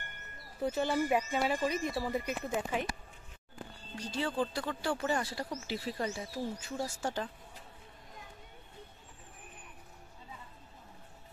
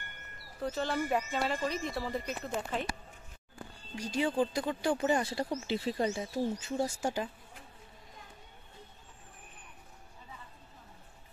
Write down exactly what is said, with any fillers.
তো চলো আমি ব্যাক ক্যামেরা করি, দিয়ে তোমাদেরকে একটু দেখাই। ভিডিও করতে করতে ওপরে আসাটা খুব ডিফিকাল্ট, এত উঁচু রাস্তাটা।